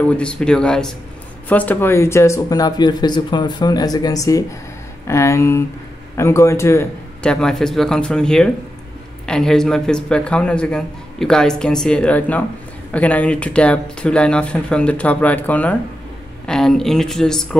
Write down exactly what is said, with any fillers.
with this video, guys. First of all, you just open up your Facebook from your phone, as you can see, and I'm going to tap my Facebook account from here, and here's my Facebook account, as you can you guys can see it right now. Okay, now you need to tap three line option from the top right corner, and you need to just scroll